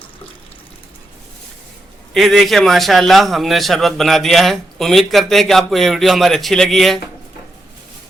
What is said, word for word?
ये देखिए माशाल्लाह हमने शरबत बना दिया है। उम्मीद करते हैं कि आपको ये वीडियो हमारी अच्छी लगी है।